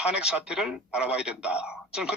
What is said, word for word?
탄핵 사태를 바라봐야 된다. 저는